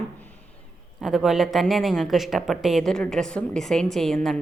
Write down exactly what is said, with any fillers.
അതുപോലെ തന്നെ നിങ്ങൾക്ക് ഇഷ്ടപ്പെട്ട ഏതൊരു ഡ്രസ്സും ഡിസൈൻ ചെയ്യുന്നുണ്ട്.